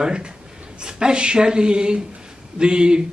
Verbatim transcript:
especially the